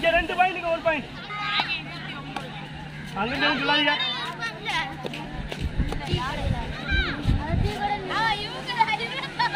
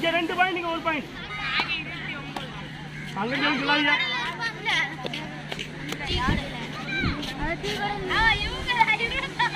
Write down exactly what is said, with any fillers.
ரெண்டு பாயிண்ட் ஒரு பாயிண்ட் அங்கே சொல்லாங்க